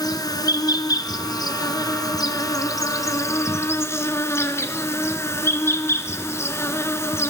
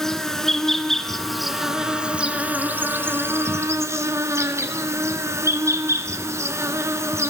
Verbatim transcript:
(no speech)